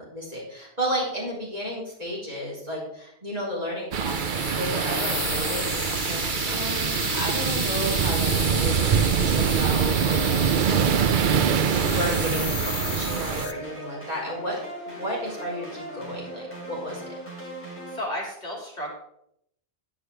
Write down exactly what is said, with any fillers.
miss it. But, like, in the beginning stages, like, you know, the learning process, was it ever hard? Um, I don't know if I would really trip out or were getting a competition or anything like that, and what what inspired you to keep going? Like, what was it? So I still struggle